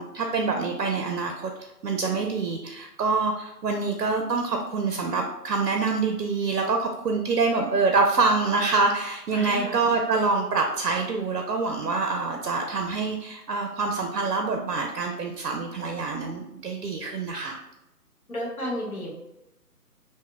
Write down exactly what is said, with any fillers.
ถ้าเป็นแบบนี้ไปในอนาคตมันจะไม่ดีก็วันนี้ก็ต้องขอบคุณสำหรับคำแนะนำดีๆแล้วก็ขอบคุณที่ได้แบบเออรับฟังนะคะยังไงก็จะลองปรับใช้ดูแล้วก็หวังว่าจะทำให้ความสัมพันธ์และบทบาทการเป็นสามีภรรยานั้นได้ดีขึ้นนะคะด้วยความยินดี